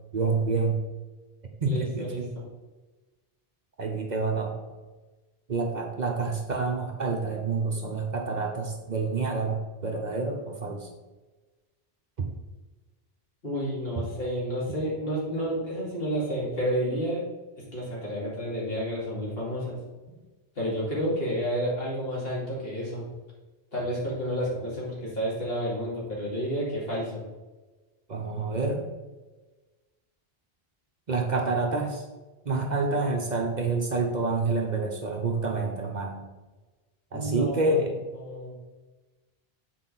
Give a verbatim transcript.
Bien, bien. Listo, listo. Aquí te va la, la, ca- la cascada más alta del mundo son las cataratas del Niágara, ¿verdadero o falso? Uy, no sé, no sé, no, no, esa sí no la sé, pero diría, es que las cataratas del Niágara son muy famosas, pero yo creo que debe haber algo más alto que eso. Tal vez porque uno las conoce porque está de este lado del mundo, pero yo diría que falso. Vamos a ver. Las cataratas más altas es el, sal- es el Salto Ángel en Venezuela, justamente, hermano. Así No, que no.